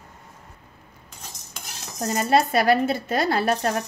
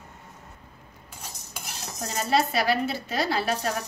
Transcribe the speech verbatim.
கொஞ்சம் நல்லா செவந்துருத்து, நல்லா செவ